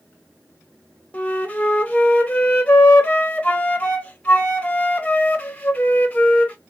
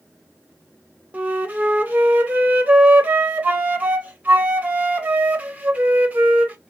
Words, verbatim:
(no speech)